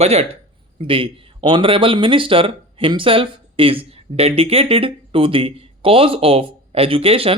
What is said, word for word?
budget. The Honorable Minister himself is dedicated to the cause of education